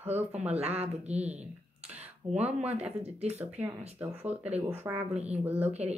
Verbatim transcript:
Hug from alive again. One month after the disappearance, the fork that they were traveling in was located